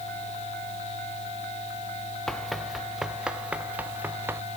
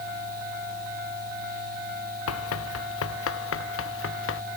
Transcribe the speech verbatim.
(no speech)